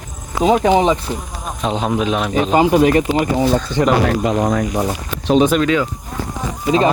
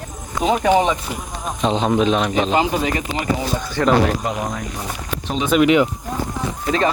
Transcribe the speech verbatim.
তোমার কেমন লাগছে? আলহামদুলিল্লাহ অনেক ভালো। ফার্মটা দেখে তোমার কেমন লাগছে সেটা অনেক ভালো, অনেক ভালো। চলতেছে ভিডিও? এদিকে